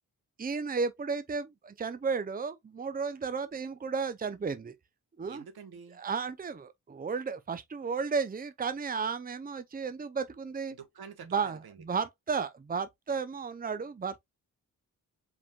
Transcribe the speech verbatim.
ఈయన ఎప్పుడైతే చనిపోయాడో మూడు రోజుల తర్వాత ఈమె కూడా చనిపోయింది. ఆ! ఎందుకండి? ఆ! అంటే ఓల్డ్ ఫస్ట్ ఓల్డ్ ఏజ్ కానీ ఆమేమో వచ్చి ఎందుకు బతికుంది? దుఃఖాన్ని భ తట్టుకోలేకపోయింది. భర్త, భర్త ఏమో ఉన్నాడు. భర్త